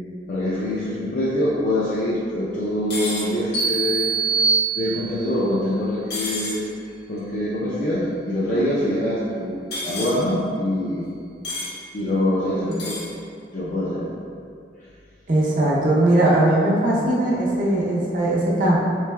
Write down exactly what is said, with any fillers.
para que definis un precio, podes seguir pues, todos os días de, del contenedor o el tenedor que, con el que comercias y lo traigas y hagas tu aduana y, y lo sigas el precio. Y lo puedes hacer. Exacto. Mira, a mí me fascina ese, esa- ese campo